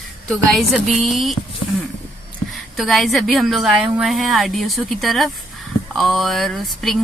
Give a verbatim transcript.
तो गाइज अभी तो गाइज अभी हम लोग आए हुए हैं आरडीएसओ की तरफ और स्प्रिंग